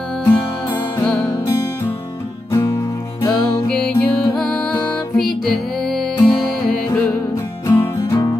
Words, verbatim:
Long